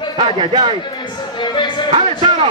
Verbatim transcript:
Ay, ay, ay. Alessandro.